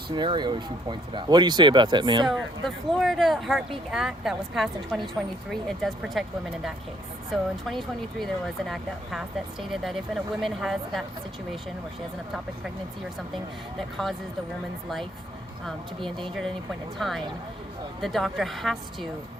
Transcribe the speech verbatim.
scenario, as you pointed out. What do you say about that, ma'am? So the Florida Heartbeat Act that was passed in twenty twenty-three, it does protect women in that case. So in twenty twenty-three, there was an act that passed that stated that if a woman has that situation where she has an ectopic pregnancy or something that causes the woman's life um, to be endangered at any point in time, the doctor has to